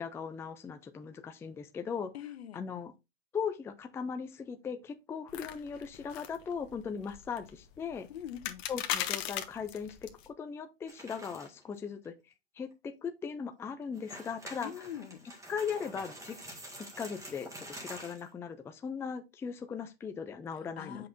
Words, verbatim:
白髪を直すのはちょっと難しいんですけど、ええ。あの、頭皮が固まりすぎて、血行不良による白髪だと、ほんとにマッサージして、うんうんうん。頭皮の状態を改善してくことによって、白髪は少しずつ減ってくっていうのもあるんですが、たうだ、ん。いっかいやれば、じいっかげつでちょっと白髪がなくなるとか、そんな急速なスピードでは治らないのああ。